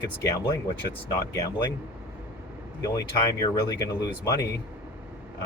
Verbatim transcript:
it's gambling, which it's not gambling. The only time you're really going to lose money